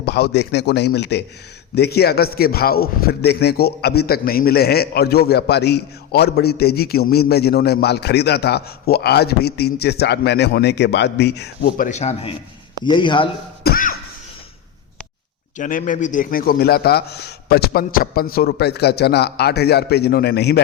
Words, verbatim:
भाव देखने को नहीं मिलते। देखिए अगस्त के भाव फिर देखने को अभी तक नहीं मिले हैं और जो व्यापारी और बड़ी तेज़ी की उम्मीद में जिन्होंने माल खरीदा था वो आज भी तीन से चार महीने होने के बाद भी वो परेशान हैं। यही हाल चने में भी देखने को मिला था। पचपन छप्पन सौ रुपये का चना आठ हज़ार पे जिन्होंने नहीं